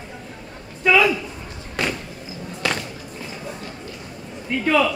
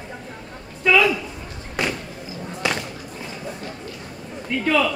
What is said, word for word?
Jalan. Tiga.